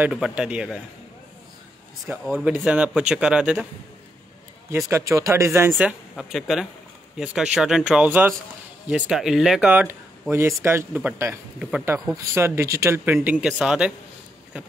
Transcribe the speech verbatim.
दुपट्टा दिया गया। इसका और भी डिज़ाइन आपको चेक करा देते। ये इसका चौथा डिज़ाइन है, आप चेक करें। ये इसका शर्ट एंड ट्राउज़र्स, ये इसका इल्ले काट और ये इसका दुपट्टा है। दुपट्टा खूबसूरत डिजिटल प्रिंटिंग के साथ है। इसका